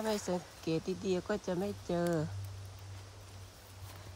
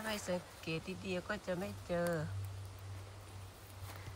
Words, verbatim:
ไม่สังเกตดีๆก็จะไม่เจอ